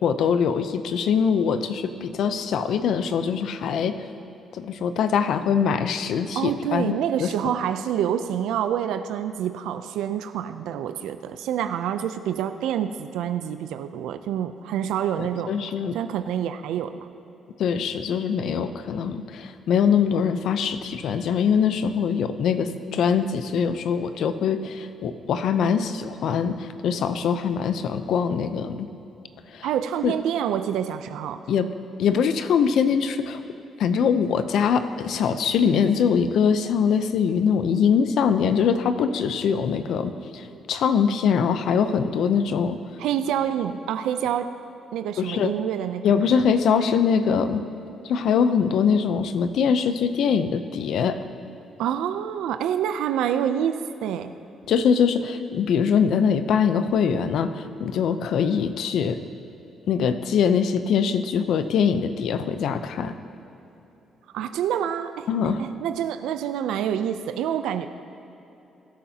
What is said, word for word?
我都留意，只是因为我就是比较小一点的时候，就是还怎么说，大家还会买实体哦，对，专那个时候还是流行要为了专辑跑宣传的，我觉得现在好像就是比较电子专辑比较多，就很少有那种，就是虽然可能也还有了。对，是就是没有可能没有那么多人发实体专辑，然后因为那时候有那个专辑，所以有时候我就会我我还蛮喜欢，就小时候还蛮喜欢逛那个，还有唱片店，我记得小时候。也也不是唱片店，就是反正我家小区里面就有一个像类似于那种音像店，就是它不只是有那个唱片，然后还有很多那种黑胶印啊，黑胶那个什么音乐的那个，也不是黑胶，是那个就还有很多那种什么电视剧、电影的碟。哦，哎，那还蛮有意思的。就是就是，比如说你在那里办一个会员呢，你就可以去那个借那些电视剧或者电影的碟回家看。啊，真的吗？哎，嗯、哎那真的那真的蛮有意思的，因为我感觉